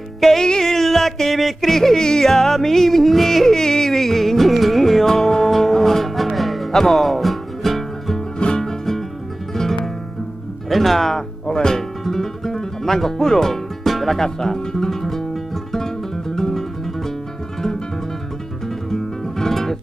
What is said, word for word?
que es la que me cría mi niño. Vamos. Arena, ole. Mangos puros de la casa.